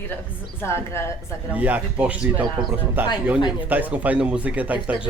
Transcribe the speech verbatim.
Zagra, zagrał. Jak poszli to po prostu, tak, fajnie, i oni w tajską było. Fajną muzykę, tak, także